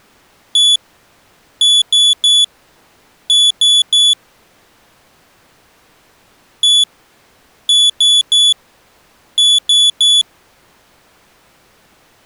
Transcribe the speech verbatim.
(no speech)